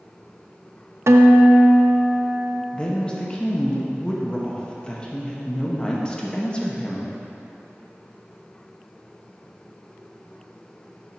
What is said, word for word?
Then was the king wood wroth that he had no knights to answer him.